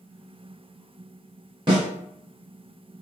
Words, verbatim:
(no speech)